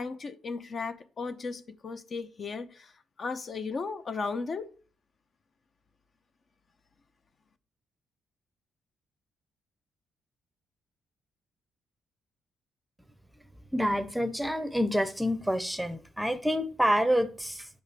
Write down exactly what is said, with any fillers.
trying to interact or just because they hear us, uh, you know, around them? That's such an interesting question. I think parrots